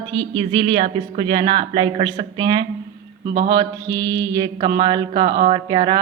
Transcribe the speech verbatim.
बहुत ही इजीली आप इसको जो है ना अप्लाई कर सकते हैं। बहुत ही ये कमाल का और प्यारा